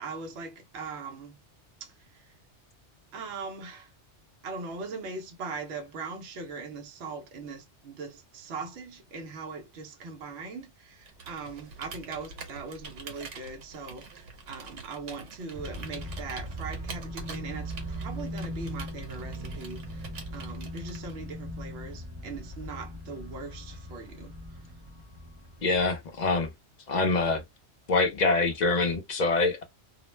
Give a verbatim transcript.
I was like, um, um, I don't know, I was amazed by the brown sugar and the salt in this the sausage and how it just combined. Um, I think that was that was really good. So um, I want to make that fried cabbage again, and it's probably going to be my favorite recipe. Um, there's just so many different flavors, and it's not the worst for you. Yeah, um, I'm a white guy, German, so I